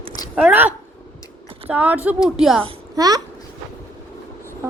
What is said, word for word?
എടാ ചാർട്സ് പൂട്ടിയാ?